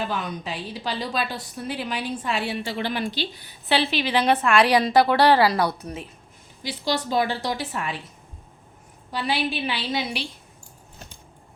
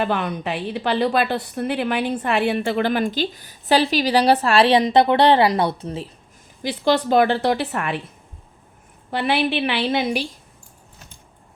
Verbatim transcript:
బాగుంటాయి. ఇది పళ్ళు పాటు వస్తుంది. రిమైనింగ్ శారీ అంతా కూడా మనకి సెల్ఫ్ ఈ విధంగా శారీ అంతా కూడా రన్ అవుతుంది. విస్కోస్ బార్డర్ తోటి శారీ వన్ నైంటీ నైన్ అండి.